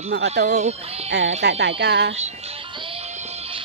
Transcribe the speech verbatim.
咁啊，我都誒帶大家